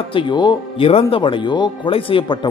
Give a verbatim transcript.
இறந்தவனையோ கொலை செய்யப்பட்ட